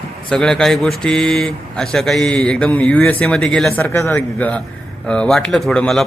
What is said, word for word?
सगळ्या काही गोष्टी अशा काही एकदम युएसए मध्ये गेल्यासारखं वाटलं थोडं मला